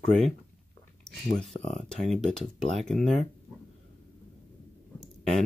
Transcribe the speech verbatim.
gray with a tiny bit of black in there.